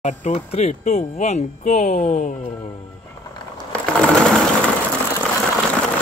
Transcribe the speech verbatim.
One, two, three, two, one, go!